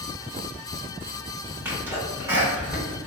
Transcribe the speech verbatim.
(no speech)